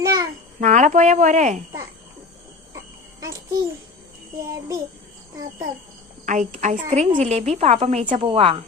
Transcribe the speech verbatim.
നാളെ പോയാ പോരെ? ഐസ്ക്രീം ജിലേബി പാപ്പ മേച്ച പോവാ.